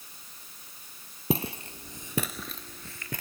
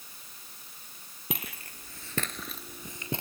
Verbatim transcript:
(no speech)